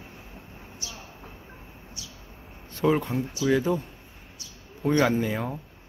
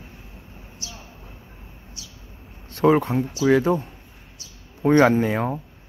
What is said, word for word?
서울 강북구에도 봄이 왔네요.